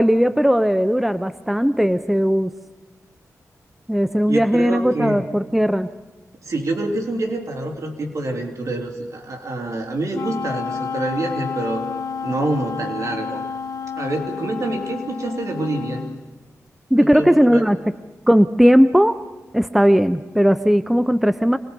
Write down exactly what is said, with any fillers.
Bolivia, pero debe durar bastante ese bus. Debe ser un Yo viaje bien creo agotador que por tierra. sí, yo creo que es un viaje para otro tipo de aventureros. A, a- a mí me gusta disfrutar el viaje, pero no uno tan largo. A ver, coméntame, ¿qué escuchaste de Bolivia? Yo creo que si uno lo hace con tiempo, está bien, pero así como con tres semanas,